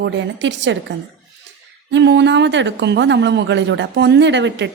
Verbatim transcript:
കൂടെയാണ് തിരിച്ചെടുക്കുന്നത്. ഇനി മൂന്നാമത് എടുക്കുമ്പോൾ നമ്മൾ മുകളിലൂടെ, അപ്പോൾ ഒന്ന് ഇടവിട്ടിട്ട്